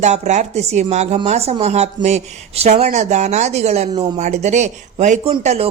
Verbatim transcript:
ಪ್ರಾರ್ಥಿಸಿ ಮಾಘ ಮಾಸ ಮಹಾತ್ಮೆ ಶ್ರವಣ ದಾನಾದಿಗಳನ್ನು ಮಾಡಿದರೆ ವೈಕುಂಠ ಲೋಕ